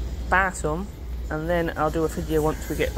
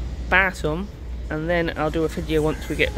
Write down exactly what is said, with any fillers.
bottom, and then I'll do a video once we get